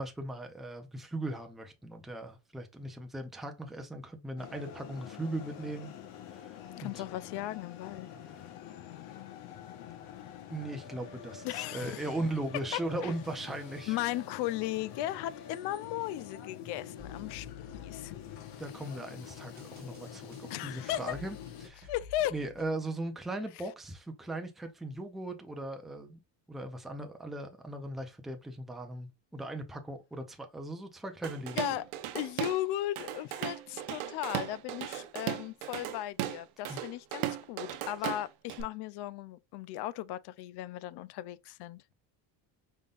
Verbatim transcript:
Beispiel mal, äh, Geflügel haben möchten und der vielleicht nicht am selben Tag noch essen, dann könnten wir 'ne eine Packung Geflügel mitnehmen Kannst und auch was jagen im Wald. Ne, ich glaube, das ist, äh, eher unlogisch oder unwahrscheinlich. Mein Kollege hat immer Mäuse gegessen am Spieß. Da kommen wir eines Tages auch noch mal zurück auf diese Frage. Ne, also so 'ne kleine Box für Kleinigkeiten wie 'n Joghurt oder, äh oder was ande alle anderen leicht verderblichen Waren oder eine Packung oder zwei also so zwei kleine Lebensmittel. Ja, Joghurt fetzt total. Da bin ich, ähm, voll bei dir. Das finde ich ganz gut. Aber ich mache mir Sorgen um um die Autobatterie, wenn wir dann unterwegs sind.